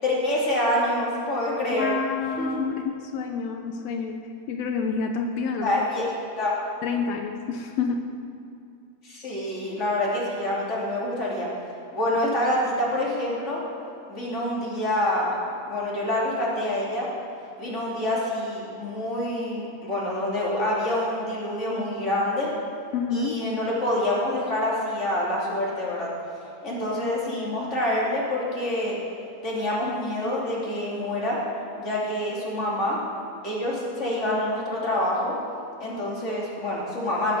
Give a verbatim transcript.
Ese año, supongo que creo. Sueño, un sueño. Yo creo que mis gatos vivan Ya es viejita. treinta años. Sí, la verdad que sí, a mí también me gustaría. Bueno, esta gatita, por ejemplo, vino un día, bueno, yo la rescaté a ella, vino un día así muy, bueno, donde había un diluvio muy grande Ujú. y no le podíamos dejar así a la suerte, ¿verdad? Entonces decidimos traerle porque teníamos miedo de que muera, ya que su mamá, ellos se iban a nuestro trabajo, entonces, bueno, su mamá